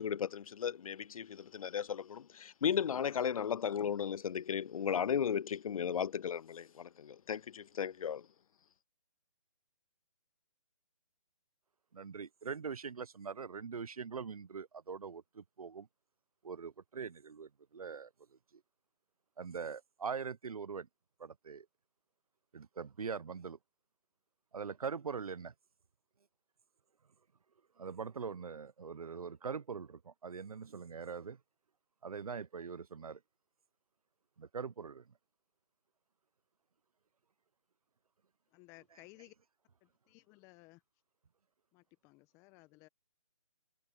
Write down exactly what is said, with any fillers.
பத்து நிமிஷத்தில் maybe chief இதை பற்றி நிறையா சொல்லக்கூடும். மீண்டும் நாளை காலை நல்ல தகவலோடு நான் சந்திக்கிறேன். உங்கள் அனைவரும் வெற்றிக்கும் எனது வாழ்த்துக்கள் நண்பர்களே. வணக்கங்கள். Thank you chief. Thank you all. நன்றி. ரெண்டு விஷயங்களை சொன்னாரு. ரெண்டு விஷயங்களும் இன்று அதோட ஒற்று போகும் ஒரு ஒற்றைய நிகழ்வு என்பதுல மகிழ்ச்சி. அந்த ஆயிரத்தில் ஒருவன் படத்தை எடுத்த பி ஆர் பந்தலு, அதுல கருப்பொருள் என்ன? அந்த படத்துல ஒண்ணு ஒரு ஒரு கருப்பொருள் இருக்கும். அது என்னன்னு சொல்லுங்க யாராவது. அதை தான் இப்ப இவர் சொன்னாரு. இந்த கருப்பொருள் என்ன? அந்த கைதிகள் தீவுல மாட்டிப்பாங்க சார். அதுல